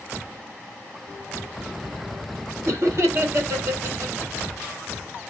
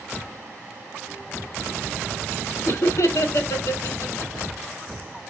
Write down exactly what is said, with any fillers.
(no speech)